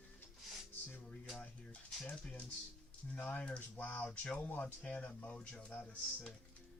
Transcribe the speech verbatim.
Let's see what we got here. Champions. Niners. Wow. Joe Montana Mojo. That is sick.